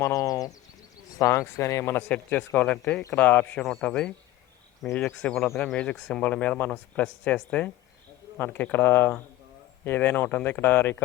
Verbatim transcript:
మనం సాంగ్స్ కానీ ఏమైనా సెట్ చేసుకోవాలంటే ఇక్కడ ఆప్షన్ ఉంటుంది, మ్యూజిక్ సింబల్ ఉంది. మ్యూజిక్ సింబల్ మీద మనం ప్రెస్ చేస్తే మనకి ఇక్కడ ఏదైనా ఉంటుంది. ఇక్కడ రికార్డ్